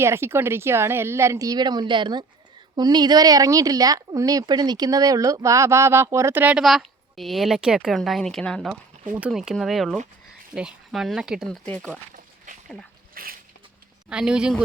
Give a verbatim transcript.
ഇറക്കിക്കൊണ്ടിരിക്കുകയാണ്. എല്ലാവരും ടി വിയുടെ മുന്നിലായിരുന്നു. ഉണ്ണി ഇതുവരെ ഇറങ്ങിയിട്ടില്ല. ഉണ്ണി ഇപ്പോഴും നിൽക്കുന്നതേ ഉള്ളൂ. വാ വാ വാ ഓരോരുത്തരായിട്ട് വാ. ഏലക്കയൊക്കെ ഉണ്ടായി നിൽക്കുന്നുണ്ടോ, പൂത്ത് നിൽക്കുന്നതേ ഉള്ളൂ. അല്ലേ മണ്ണൊക്കെ ഇട്ട് നിർത്തിയേക്കുക. അനൂജും